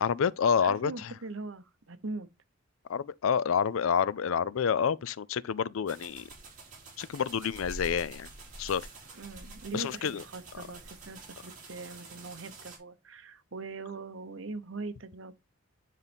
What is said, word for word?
عربيات اه عارف عربيات. الموتوسيكل اللي هو هتموت. عربي اه العربية العربية العربية اه بس الموتوسيكل برضو يعني، الموتوسيكل برضو ليه مزايا يعني صار. امم ليه بس مشكلة. مزايا خاصة بقى تحس نفسك بت- من موهبتك و- و- و- وايه وهوايتك بقى.